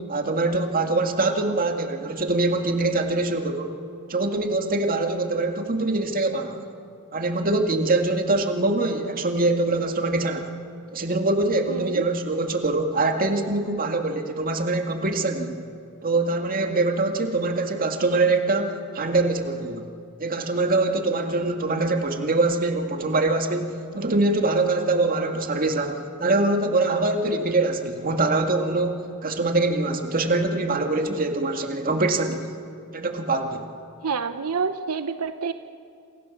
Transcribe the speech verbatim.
আহ, তোমার একটু আহ, তোমার স্টাফ যখন বাড়াতে পারে, মানে হচ্ছে তুমি এখন তিন থেকে চার জনের শুরু করবো, যখন তুমি দশ থেকে বারো জন করতে পারবে তখন তুমি জিনিসটাকে বাড়াবে। কারণ এখন দেখো তিন চার জনই তো আর সম্ভব নয় একসঙ্গে এতগুলো কাস্টমারকে ছাড়া। তো সেজন্য বলবো যে এখন তুমি যেভাবে শুরু করছো করো। আর একটা জিনিস তুমি খুব ভালো বললে যে তোমার সাথে কম্পিটিশন নেই। তো তার মানে ব্যাপারটা হচ্ছে তোমার কাছে কাস্টমারের একটা হান্ডার রয়েছে বলতে পারো। যে কাস্টমাররা হয়তো তোমার জন্য তোমার কাছে পছন্দেও আসবে এবং প্রথমবারেও আসবে। তো তুমি একটু ভালো কাজ দাও, ভালো একটু সার্ভিস দাও, তাহলে হয়তো ওরা আবার একটু রিপিটেড আসবে এবং তারা হয়তো অন্য কাস্টমার থেকে নিয়ে আসবে। তো সেটা একটা তুমি ভালো বলেছো যে তোমার সেখানে কম্পিটিশন নেই, এটা একটা খুব ভালো দিক। হ্যাঁ, আমিও সেই ব্যাপারটাই